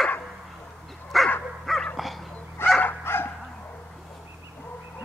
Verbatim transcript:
(no speech)